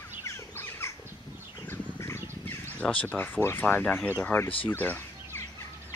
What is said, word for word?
There's also about four or five down here. They're hard to see though.